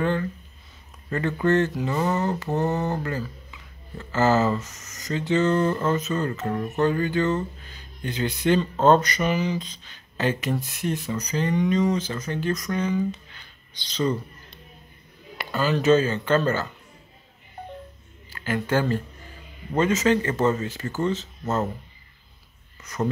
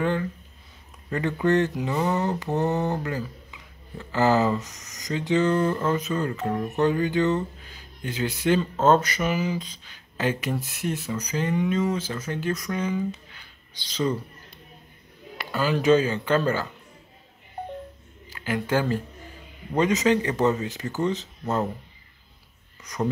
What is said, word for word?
Very great, no problem. Uh, video also, you can record video. It's the same options. I can see something new, something different. So enjoy your camera and tell me what do you think about this, because wow, for me